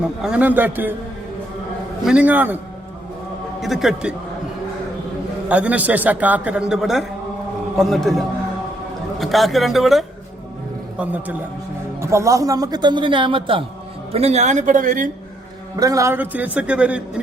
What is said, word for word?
അങ്ങനെ എന്താട്ടി മിനിങ്ങാണ് ഇത് കെട്ടി. അതിനുശേഷം ആ കാക്ക രണ്ടുപടെ വന്നിട്ടില്ല. ആ കാക്ക രണ്ടുപടെ വന്നിട്ടില്ല. അപ്പൊ അള്ളാഹു നമുക്ക് തന്നൊരു നിഅമത്താണ്. പിന്നെ ഞാനിവിടെ വരും, ഇവിടെ ആളുകൾ ചികിത്സക്ക് വരും.